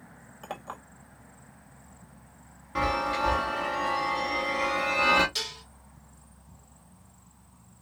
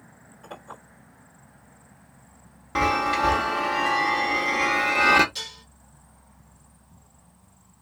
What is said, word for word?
(no speech)